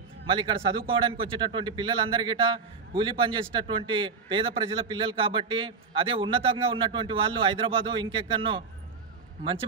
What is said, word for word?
మళ్ళీ ఇక్కడ చదువుకోవడానికి వచ్చేటటువంటి పిల్లలందరి గిట కూలి పని చేసేటటువంటి పేద ప్రజల పిల్లలు కాబట్టి అదే ఉన్నతంగా ఉన్నటువంటి వాళ్ళు హైదరాబాదు ఇంకెక్కడనో మంచి